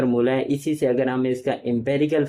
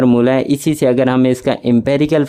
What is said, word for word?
Formula है। इसी से अगर हमें इसका एम्पेरिकल